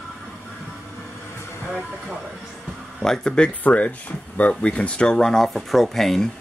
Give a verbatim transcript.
I like the colors. Like the big fridge, but we can still run off of propane.